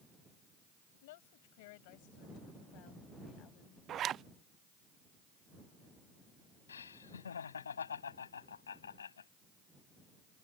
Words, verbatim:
No such clear advices were to be found in the album.